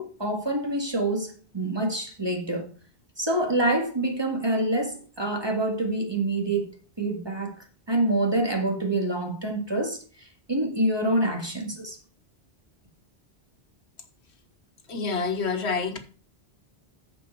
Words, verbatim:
often we shows much later. So life become uh, less uh, about to be immediate feedback and more than about to be long-term trust in your own actions. Yeah, you are right.